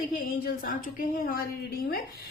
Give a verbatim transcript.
देखिए एंजल्स आ चुके हैं हमारी रीडिंग में।